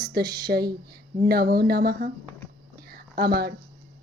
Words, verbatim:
তস্যৈ নমো নমঃ। আমার